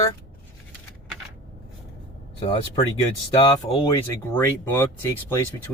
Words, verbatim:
So that's pretty good stuff. Always a great book. Takes place between